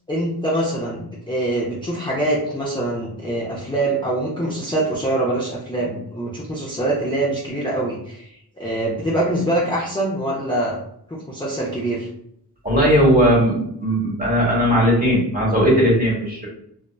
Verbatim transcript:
انت مثلا بت- آه، بتشوف حاجات مثلا آه، افلام او ممكن مسلسلات قصيره، بلاش افلام، لما تشوف مسلسلات اللي هي مش كبيره قوي، آه، بتبقى بالنسبه لك احسن ولا تشوف مسلسل كبير؟ والله هو م- م- انا انا مع الاثنين، مع ذوقية الاثنين. مش